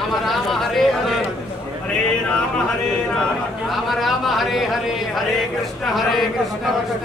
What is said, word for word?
Ram Ram Hare Hare Hare Ram Hare Ram Ram Ram Hare Hare Hare Krishna Hare Krishna.